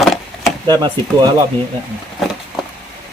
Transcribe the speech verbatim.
ได้มาสิบตัวรอบนี้นะ